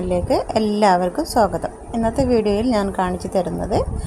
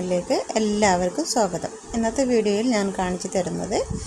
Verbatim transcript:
ിലേക്ക് എല്ലാവർക്കും സ്വാഗതം. ഇന്നത്തെ വീഡിയോയിൽ ഞാൻ കാണിച്ചു തരുന്നത്